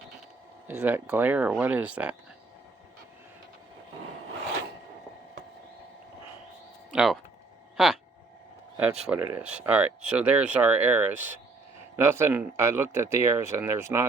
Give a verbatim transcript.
Is that glare or what is that? Oh, huh. That's what it is. All right, so there's our errors. Nothing, I looked at the errors and there's not